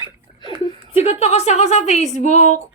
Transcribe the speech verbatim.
Sigot na kasi ako sa Facebook.